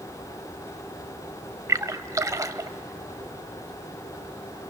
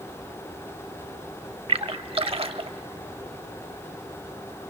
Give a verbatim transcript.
(no speech)